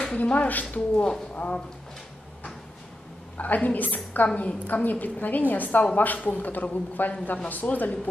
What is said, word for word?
Понимаю, что одним из камней, камней преткновения стал ваш фонд, который вы буквально недавно создали.